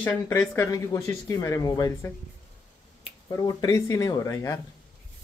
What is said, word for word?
Trace करने की कोशिश की मेरे मोबाइल से, पर वो ट्रेस ही नहीं हो रहा है यार।